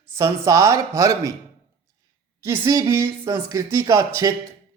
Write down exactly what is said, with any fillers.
संसार भर में किसी भी संस्कृति का क्षेत्र